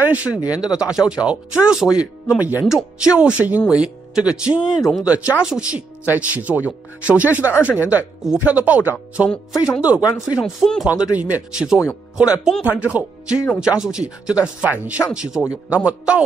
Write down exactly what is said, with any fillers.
三十年代的大萧条之所以那么严重，就是因为这个金融的加速器在起作用。首先是在二十年代，股票的暴涨从非常乐观非常疯狂的这一面起作用，后来崩盘之后，金融加速器就在反向起作用。那么到